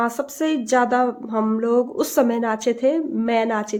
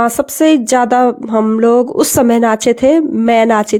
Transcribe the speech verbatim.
अ, सबसे ज़्यादा हम लोग उस समय नाचे थे, मैं नाची